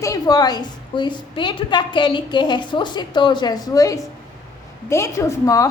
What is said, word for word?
tem vós o Espírito daquele que ressuscitou Jesus dentre os mortos,